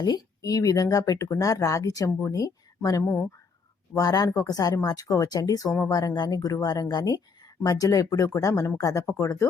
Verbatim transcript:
ఈ విధంగా పెట్టుకున్న రాగి చెంబుని మనము వారానికి ఒకసారి మార్చుకోవచ్చండి. సోమవారం కానీ గురువారం కానీ మధ్యలో ఎప్పుడూ కూడా మనం కదపకూడదు.